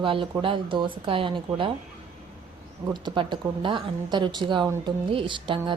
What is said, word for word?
వాళ్ళు కూడా అది దోసకాయ అని కూడా గుర్తుపట్టకుండా అంత రుచిగా ఉంటుంది, ఇష్టంగా